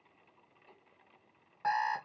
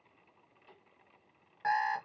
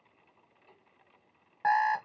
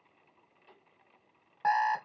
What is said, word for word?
(no speech)